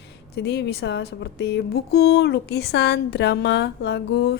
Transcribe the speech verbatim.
Jadi bisa seperti buku, lukisan, drama, lagu,